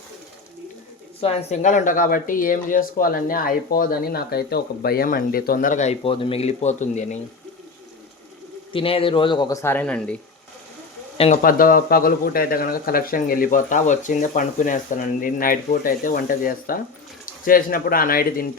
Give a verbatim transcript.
So ఆయన single ఉంటా కాబట్టి ఏం చేసుకోవాలన్నా అయిపోదని నాకైతే ఒక భయం అండి. తొందరగా అయిపోదు, మిగిలిపోతుంది అని. తినేది రోజుకు ఒకసారేనండి. ఇంకా పెద్ద పగల పూట అయితే కనుక కలెక్షన్కి వెళ్ళిపోతా, వచ్చిందే పండుకునేస్తానండి. నైట్ పూట అయితే వంట చేస్తా, చేసినప్పుడు ఆ నైట్ తింటా.